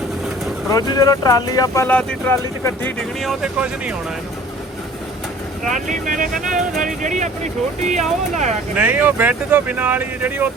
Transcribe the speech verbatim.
ਰੋਜੂ ਜਦੋਂ ਟਰਾਲੀ ਆਪਾਂ ਲਾਤੀ ਟਰਾਲੀ 'ਚ ਇਕੱਠੀ ਡਿੱਗਣੀ ਉਹ ਤੇ ਕੁਝ ਨਹੀਂ ਹੋਣਾ ਇਹਨੂੰ। ਟਰਾਲੀ ਮੇਰੇ ਕਹਿੰਦਾ ਜਿਹੜੀ ਆਪਣੀ ਛੋਟੀ ਆ ਉਹ ਲਾਇਆ ਨਹੀਂ ਉਹ ਬੈੱਡ ਤੋਂ ਬਿਨਾਂ ਵਾਲੀ ਜਿਹੜੀ ਉਹ